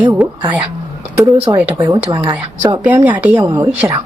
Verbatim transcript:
ကိုnine hundredသူတို့စော်တဲ့တပွဲကိုကျွန်မnine hundredဆိုတော့ပြမ်းမြတရားဝင်ကိုရှစ်ထောင်